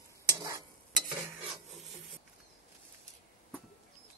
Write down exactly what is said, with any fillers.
(no speech)